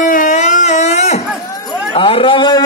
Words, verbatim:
అరవై